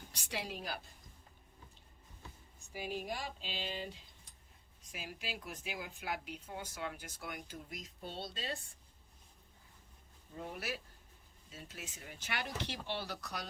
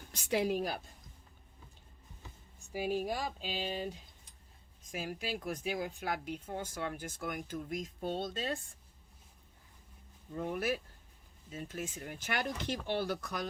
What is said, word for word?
standing up. Standing up, and same thing, because they were flat before, so I'm just going to refold this, roll it, then place it in. Try to keep all the color